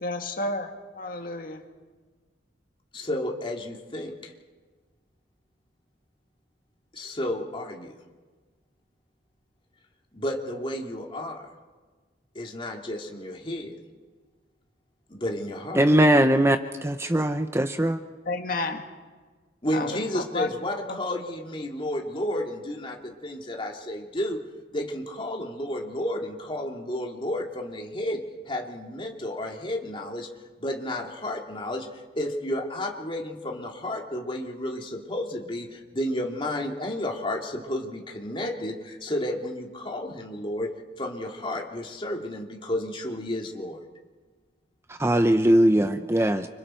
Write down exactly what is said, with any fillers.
Yes, sir. Hallelujah. So as you think, so are you. But the way you are is not just in your head, but in your heart. Amen. Amen. That's right. That's right. Amen. When Jesus says, why call ye me Lord, Lord, and do not the things that I say do, they can call him Lord, Lord, and call him Lord, Lord from their head, having mental or head knowledge, but not heart knowledge. If you're operating from the heart the way you're really supposed to be, then your mind and your heart supposed to be connected, so that when you call him Lord from your heart, you're serving him because he truly is Lord. Hallelujah. Yes.